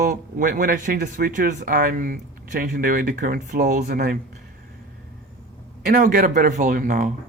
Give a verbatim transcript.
So when, when I change the switches, I'm changing the way the current flows, and I and I'll get a better volume now.